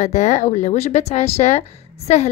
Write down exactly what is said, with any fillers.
غداء أو وجبة عشاء سهلة